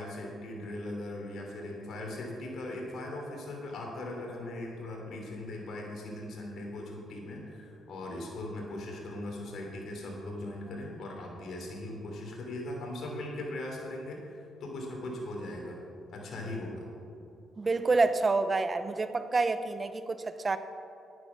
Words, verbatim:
Safety drill अगर या फिर एक फायर सेफ्टी का एक फायर ऑफिसर आकर अगर हमें थोड़ा ब्रीफिंग दे पाए किसी दिन संडे को छुट्टी में, और इसको मैं कोशिश करूंगा सोसाइटी के सब लोग ज्वाइन करें और आप भी ऐसी ही कोशिश करिएगा, हम सब मिलकर प्रयास करेंगे तो कुछ ना कुछ हो जाएगा, अच्छा ही होगा। बिल्कुल अच्छा होगा यार, मुझे पक्का यकीन है कि कुछ अच्छा